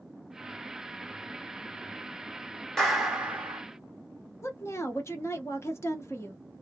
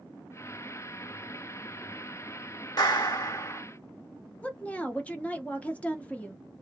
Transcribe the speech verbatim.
Look now what your night walk has done for you.